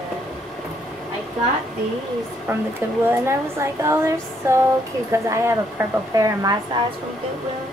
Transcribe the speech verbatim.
I got these from the Goodwill, and I was like, oh, they're so cute, because I have a purple pair in my size from Goodwill.